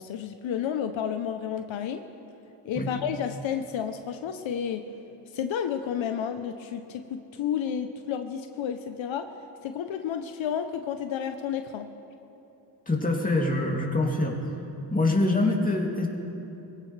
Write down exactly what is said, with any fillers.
je ne sais plus le nom, mais au Parlement vraiment de Paris. Et oui. pareil, j'assistais à une séance. Franchement, c'est dingue quand même. Hein. Tu t'écoutes tous, les, tous leurs discours, et cetera. C'est complètement différent que quand tu es derrière ton écran. Tout à fait, je, je confirme. Moi, je n'ai jamais été